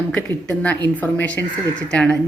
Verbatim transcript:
നമുക്ക് കിട്ടുന്ന ഇൻഫർമേഷൻസ് വെച്ചിട്ടാണ്